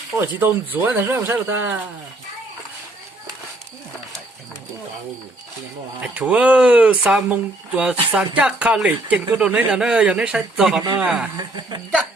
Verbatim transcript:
哦，chỉ tôm rúa là sao sao ta? Chúa sa mông sa chắc khá lì chừng cái đồ này là nó giờ nó sai giọt nó à.